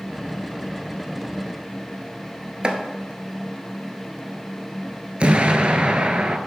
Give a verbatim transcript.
(no speech)